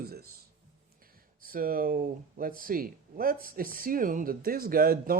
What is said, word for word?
So let's see. Let's assume that this guy don't